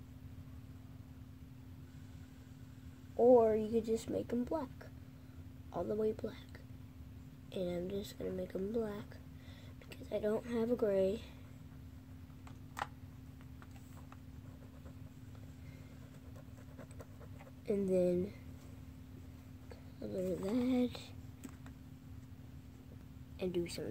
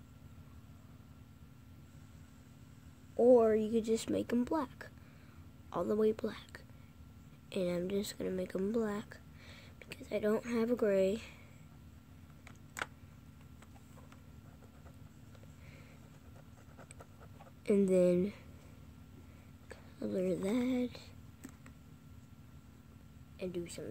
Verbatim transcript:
Or you could just make them black. All the way black. And I'm just going to make them black because I don't have a gray. And then color that. And do some